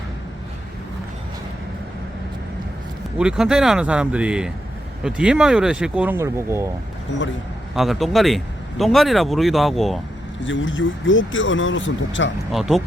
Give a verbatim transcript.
우리 컨테이너 하는 사람들이 요 뒤에만 요래 싣고 오는 걸 보고 똥가리. 아, 그 똥가리. 똥가리라 부르기도 하고. 이제 우리 요, 요게 언어로서는 독차. 어, 독,